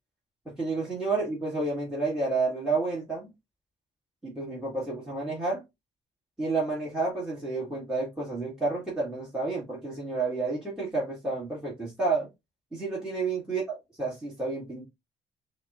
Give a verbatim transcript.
Pues que llegó el señor y pues obviamente la idea era darle la vuelta y pues mi papá se puso a manejar y en la manejada pues él se dio cuenta de cosas del carro que tal vez no estaba bien porque el señor había dicho que el carro estaba en perfecto estado y si lo tiene bien cuidado, o sea, si está bien pintado.